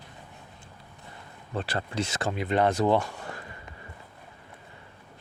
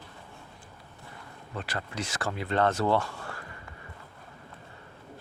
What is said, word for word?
bo czaplisko mi wlazło.